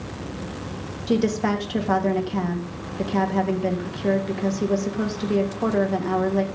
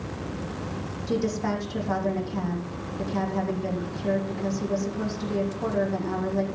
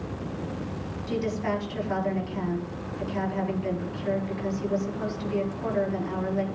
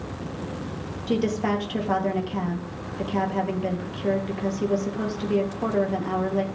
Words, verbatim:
She dispatched her father in a cab, the cab having been procured because he was supposed to be a quarter of an hour late.